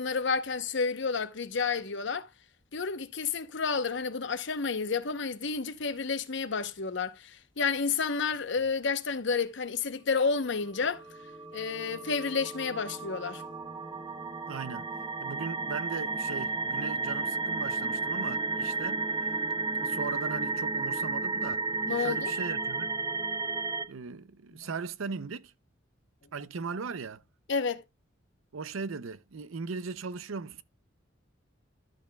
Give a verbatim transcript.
Onları varken söylüyorlar, rica ediyorlar. Diyorum ki kesin kuraldır. Hani bunu aşamayız, yapamayız deyince fevrileşmeye başlıyorlar. Yani insanlar e, gerçekten garip. Hani istedikleri olmayınca e, fevrileşmeye başlıyorlar. Aynen. Bugün ben de şey güne canım sıkkın başlamıştım ama işte sonradan hani çok umursamadım da ne şöyle oldu? Bir şey yapıyorduk. Ee, servisten indik. Ali Kemal var ya. Evet. O şey dedi. İngilizce çalışıyor musun?